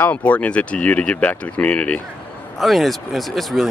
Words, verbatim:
How important is it to you to give back to the community? I mean, it's, it's, it's really